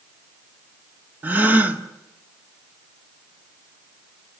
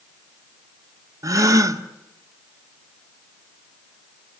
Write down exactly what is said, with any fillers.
(no speech)